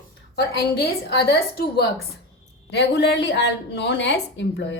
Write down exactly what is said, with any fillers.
or engage others to works regularly are known as employer.